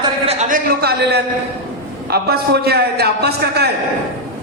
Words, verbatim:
तर इकडे अनेक लोक आलेले आहेत. अब्बास फौजी आहेत, ते अब्बास काका आहेत.